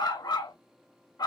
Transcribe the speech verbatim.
(no speech)